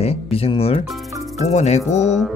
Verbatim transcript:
미생물 뽑아내고